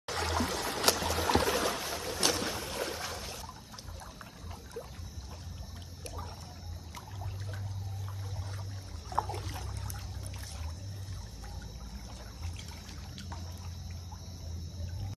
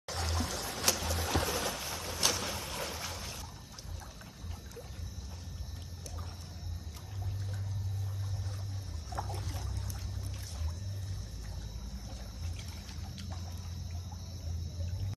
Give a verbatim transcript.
(no speech)